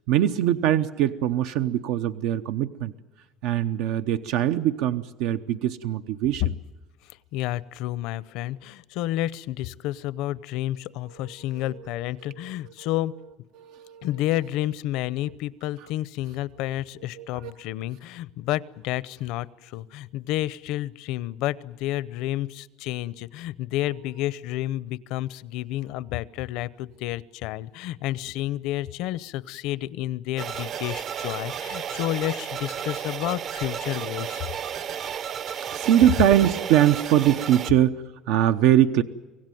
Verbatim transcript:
Many single parents get promotion because of their commitment, and uh, their child becomes their biggest motivation. Yeah, true, my friend. So let's discuss about dreams of a single parent. So their dreams, many people think single parents stop dreaming, but that's not true. They still dream, but their dreams change. Their biggest dream becomes giving a better life to their child and seeing their child succeed in their biggest joy. So let's discuss about future goals. Single parents plans for the future uh, very clear.